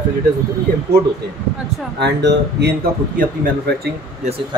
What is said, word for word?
Facilities होती है, ये इम्पोर्ट होते हैं। अच्छा। एंड ये इनका खुद की अपनी मैन्युफैक्चरिंग, जैसे